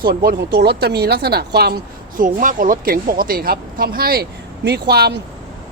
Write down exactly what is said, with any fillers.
ส่วนบนของตัวรถจะมีลักษณะความสูงมากกว่ารถเก๋งปกติครับทำให้มีความ